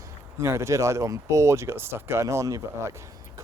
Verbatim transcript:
you know, the Jedi that are on board, you've got the stuff going on, you've got like